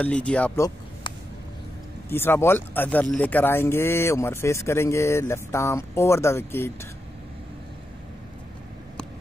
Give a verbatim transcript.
लीजिए आप लोग। तीसरा बॉल अजहर लेकर आएंगे, उमर फेस करेंगे, left arm over the wicket.